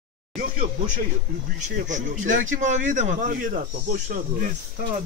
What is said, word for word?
Yok yok boşa bir şey yapar. Şu ileriki maviye de mi atmayayım? Maviye de atma. Boşluğa doğru. Düz, tamam.